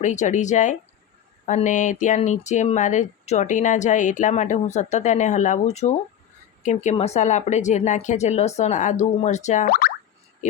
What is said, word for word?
ઉપડી ચડી જાય અને ત્યાં નીચે મારે ચોંટી ના જાય એટલા માટે હું સતત એને હલાવું છું, કેમ કે મસાલા આપણે જે નાખ્યા છે લસણ, આદું, મરચાં એ